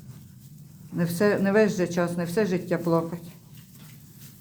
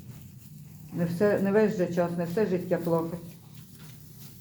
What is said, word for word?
Не, все, не весь же час, не все життя плакать.